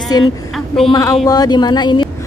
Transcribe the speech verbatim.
rumah Allah di mana ini